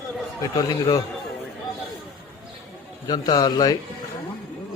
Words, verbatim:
turning र जनताहरूलाई